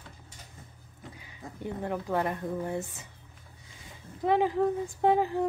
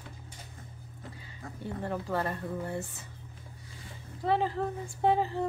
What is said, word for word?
You little Bloodahulas. Bloodahulas, Bloodahulas.